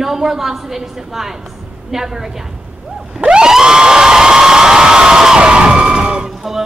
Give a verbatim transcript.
No more loss of innocent lives. Never again.